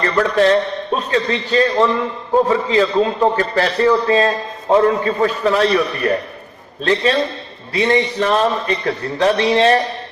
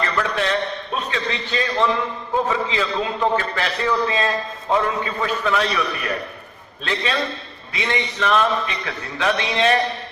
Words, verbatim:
आगे बढ़ता है, उसके पीछे उन कुफ्र की हुकूमतों के पैसे होते हैं और उनकी पुष्टपनाही होती है। लेकिन दीन इस्लाम एक जिंदा दीन है,